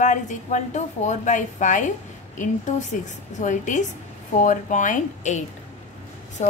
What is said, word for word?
bar is equal to four by five into six. So it is four point eight. So